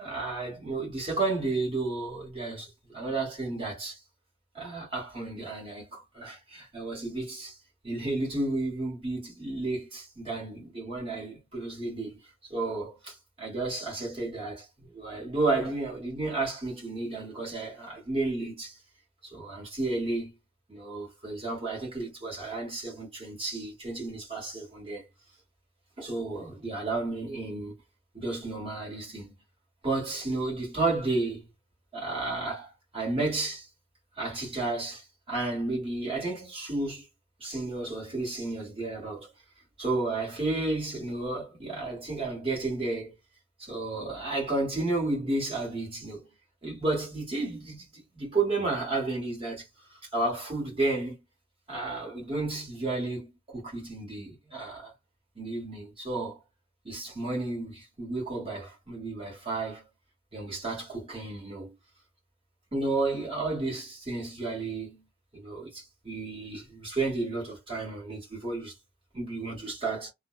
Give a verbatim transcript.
Uh, you know, the second day, though, there's another thing that uh, happened, and I, I was a bit, a little even bit late than the one I previously did. So I just accepted that. So I- Though I didn't, they didn't ask me to kneel down because I, I didn't late. So I'm still early. You know, for example, I think it was around seven twenty, twenty minutes past seven then. So they allow me in just normal this thing. But you know, the third day, uh, I met our teachers and maybe I think two seniors or three seniors thereabout. So I feel you know, yeah, I think I'm getting there. So I continue with this habit, you know. But the thing, the, the the problem I'm having is that our food then uh, we don't usually cook it in the uh, in the evening. So it's morning, we we wake up by maybe by five, then we start cooking, you know. You know, all these things usually, you know, it's we, we spend a lot of time on it before you s- maybe you want to start.